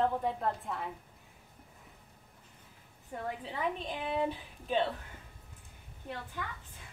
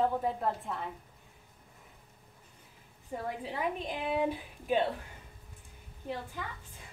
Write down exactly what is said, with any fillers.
Double dead bug time. So legs at ninety and go. Heel taps.